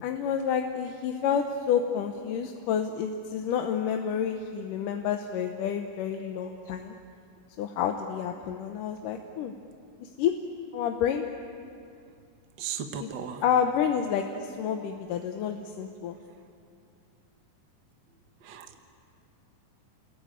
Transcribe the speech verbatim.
And he was like, he felt so confused because it is not a memory he remembers for a very, very long time. So how did it happen? And I was like, hmm, you see, our brain, it, Superpower. our brain is like a small baby that does not listen to us.